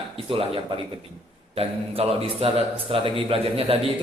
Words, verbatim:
itulah yang paling penting. Dan kalau di strategi belajarnya tadi itu